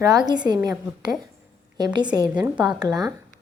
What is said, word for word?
ராகி சேமியா புட்டு எப்படி செய்யுதுன்னு பார்க்கலாம்.